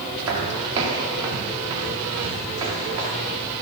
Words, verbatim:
(no speech)